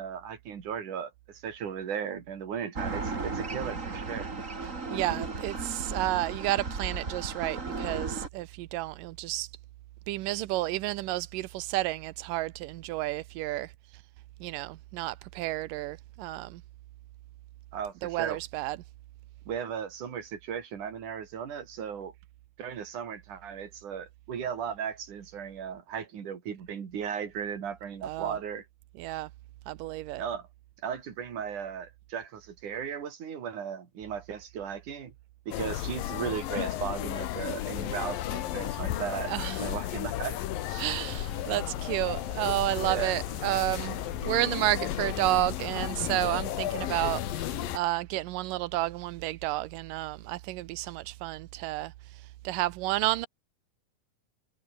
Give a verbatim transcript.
hiking in Georgia, especially over there during the wintertime. It's it's a killer for sure. Yeah, it's uh, you got to plan it just right because if you don't, you'll just be miserable. Even in the most beautiful setting, it's hard to enjoy if you're, you know, not prepared or um, oh, the weather's sure. bad. We have a similar situation. I'm in Arizona, so during the summertime, it's uh, we get a lot of accidents during uh, hiking. There are people being dehydrated, not bringing enough oh, water. Yeah, I believe it. Uh, I like to bring my uh, Jack Russell Terrier with me when uh, me and my fiance go hiking because she's really great at spotting like uh, any routes and things like that. When walking back. That's cute. Oh, I love yeah. it. Um, we're in the market for a dog, and so I'm thinking about uh, getting one little dog and one big dog, and um, I think it'd be so much fun to to have one on the